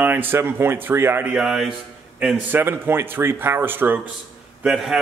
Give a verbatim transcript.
seven point three I D Is and seven point three Power Strokes that have